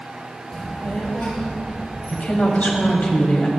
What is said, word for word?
I cannot describe to you the